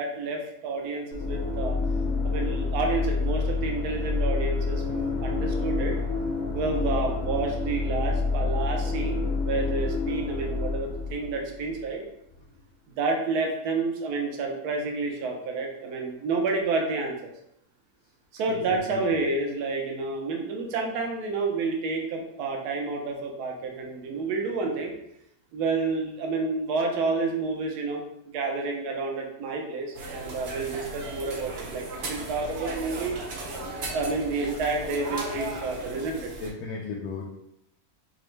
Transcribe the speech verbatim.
That left audiences with, uh, I mean, audiences, most of the intelligent audiences understood it, who have uh, watched the last uh, last scene where the spin, I mean, whatever the thing that spins, right? That left them, I mean, surprisingly shocked, correct? I mean, nobody got the answers. So that's how it is, like, you know, I mean, sometimes, you know, we'll take a uh, time out of a pocket and, you know, we'll do one thing. Well, I mean, watch all these movies, you know, gathering around at my place, and uh, we'll discuss more about it. Like, if we talk about a movie, I mean, the entire day will be uh, isn't it? Definitely, bro.